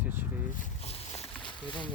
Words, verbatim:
geçireyik. Buradan